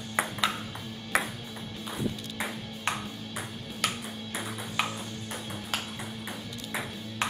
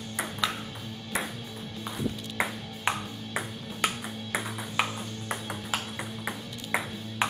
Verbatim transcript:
(no speech)